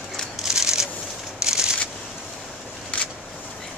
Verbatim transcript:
(no speech)